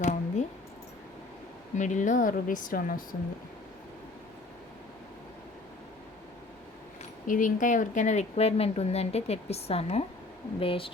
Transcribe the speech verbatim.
ఉంది, మిడిల్లో ruby stone వస్తుంది. ఇది ఇంకా ఎవరికైనా రిక్వైర్మెంట్ ఉందంటే తెప్పిస్తాను. బేస్ట్